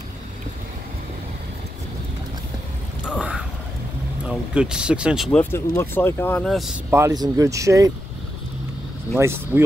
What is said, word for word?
Oh, good six inch lift it looks like on this. Body's in good shape. Nice wheel.